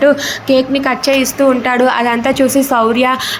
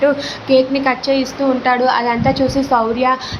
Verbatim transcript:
కేక్ని కట్ చేయిస్తూ ఉంటాడు. అదంతా చూసి శౌర్య